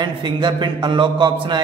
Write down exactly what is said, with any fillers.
And fingerprint unlock का option आएगा।